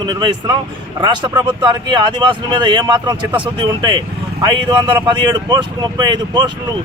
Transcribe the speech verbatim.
నిర్వహిస్తున్నాం. రాష్ట్ర ప్రభుత్వానికి ఆదివాసుల మీద ఏమాత్రం చిత్తశుద్ధి ఉంటే ఐదు వందల పదిహేడు పోస్టులు ముప్పై ఐదు పోస్టులు